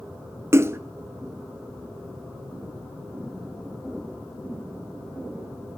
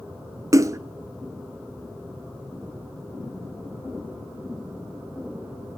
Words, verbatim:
(no speech)